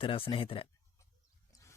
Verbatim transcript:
ಹತ್ತಿರ ಸ್ನೇಹಿತರೆ.